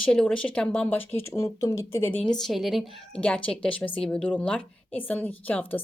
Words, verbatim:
bir şeyle uğraşırken bambaşka hiç unuttum gitti dediğiniz şeylerin gerçekleşmesi gibi durumlar. Nisan'ın ilk iki haftası